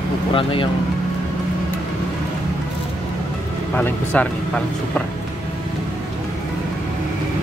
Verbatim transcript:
ukurannya yang paling besar nih, paling super.